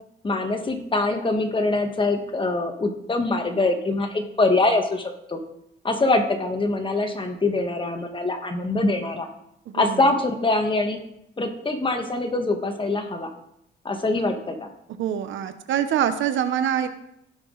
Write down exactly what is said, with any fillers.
मानसिक ताण कमी करण्याचा एक अ, उत्तम मार्ग आहे किंवा एक पर्याय असू शकतो, असं वाटतं का? म्हणजे मनाला शांती देणारा, मनाला आनंद देणारा असा छंद आहे आणि प्रत्येक माणसाने तो जोपासायला हवा, असंही वाटतं का? हो, आजकालचा असा जमाना आहे